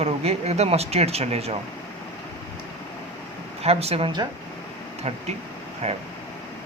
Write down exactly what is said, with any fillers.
करोगे एकदम स्ट्रेट चले जाओ। फाइव सेवन जा थर्टी फाइव।